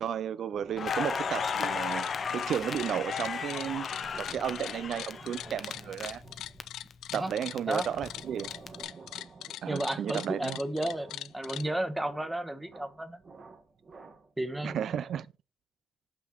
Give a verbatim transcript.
Coi cô vừa lên có một cái tập mà cái trường nó bị nổ xong cái và cái ông chạy nhanh nhanh ông cứu kèm mọi người ra. Tập đấy anh không nhớ rõ là cái gì. Nhưng mà anh vẫn, anh vẫn nhớ là anh vẫn nhớ là cái ông đó đó là biết ông đó đó. Tìm ra